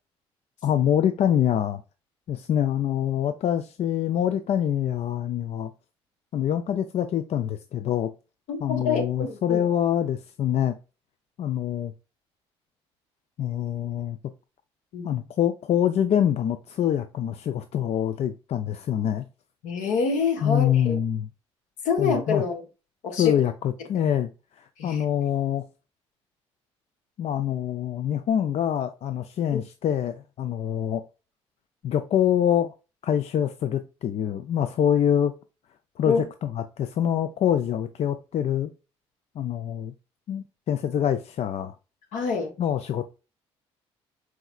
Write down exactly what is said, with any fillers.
あ、モーリタニアですね。あの、私、モーリタニアには、あの、よんかげつだけいたんですけど、あはい。の、それはですね、あの、えーと、あの、こ工事現場の通訳の仕事で行ったんですよね。ええうはい。ん。通で、まあ、訳のお通仕事訳って、って、あえの、まあ、あの、日本が、あの、支援して、あの、漁港を改修するっていう、まあそういうプロジェクトがあって、その工事を請け負ってる、あの、建設会社はい。の仕事